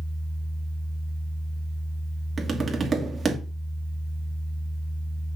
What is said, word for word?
(no speech)